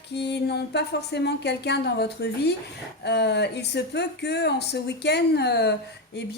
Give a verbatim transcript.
qui n'ont pas forcément quelqu'un dans votre vie, euh, il se peut que en ce week-end, euh, eh bien,